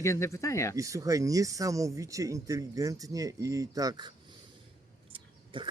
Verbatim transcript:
Inteligentne pytania. I słuchaj, niesamowicie inteligentnie i tak